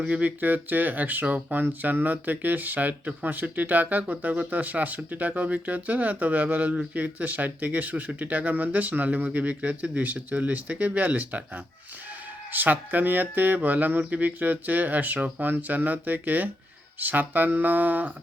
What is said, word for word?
মুরগি বিক্রি হচ্ছে একশো পঞ্চান্ন থেকে ষাট পঁয়ষট্টি টাকা, কোথাও কোথাও সাতষট্টি টাকাও বিক্রি হচ্ছে, তবে অ্যাভারেজ বিক্রি হচ্ছে ষাট থেকে ষষট্টি টাকার মধ্যে। সোনালী মুরগি বিক্রি হচ্ছে দুইশো চল্লিশ থেকে বিয়াল্লিশ টাকা। সাতকানিয়াতে ব্রয়লার মুরগি বিক্রি হচ্ছে একশো পঞ্চান্ন থেকে সাতান্ন